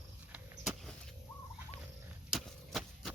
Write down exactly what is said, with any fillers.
(no speech)